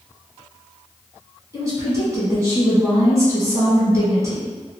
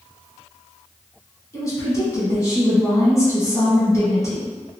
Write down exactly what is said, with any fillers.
It was predicted that she would rise to sovereign dignity.